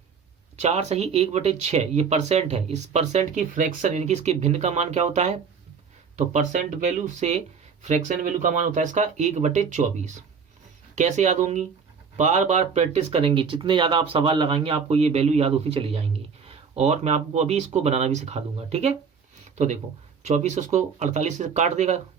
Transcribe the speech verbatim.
चार सही एक बटे छः, ये परसेंट है, इस परसेंट की फ्रैक्शन यानी कि इसके भिन्न का मान क्या होता है, तो परसेंट वैल्यू से फ्रैक्शन वैल्यू का मान होता है इसका एक बटे चौबीस। कैसे याद होंगी, बार बार प्रैक्टिस करेंगे, जितने ज़्यादा आप सवाल लगाएंगे आपको ये वैल्यू याद होती चली जाएंगी, और मैं आपको अभी इसको बनाना भी सिखा दूंगा, ठीक है। तो देखो चौबीस उसको अड़तालीस से काट देगा